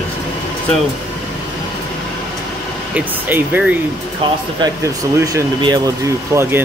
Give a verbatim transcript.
So it's a very cost-effective solution to be able to plug in